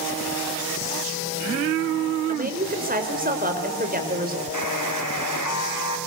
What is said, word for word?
A man who can size himself up and forget the result.